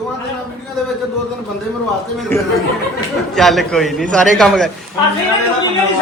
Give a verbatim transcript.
video ਦੇ ਵਿੱਚ ਦੋ ਤਿੰਨ ਬੰਦੇ ਮਰਵਾਤੇ ਮੇਰੇ ਚੱਲ ਕੋਈ ਨਹੀਂ ਸਾਰੇ ਕੰਮ ਕਰ